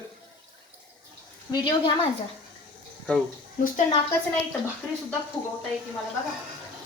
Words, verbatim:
Video घ्या माझा. नुसतं नाकच नाही तर भाकरी सुद्धा फुगवता येते मला बघा.